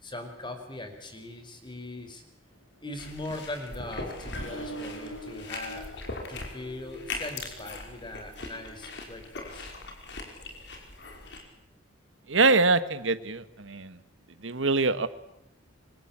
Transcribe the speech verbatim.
some coffee and cheese is is more than enough, to be honest, for me to have to feel satisfied with a nice breakfast. Yeah, yeah, I can get you. I mean, they they really are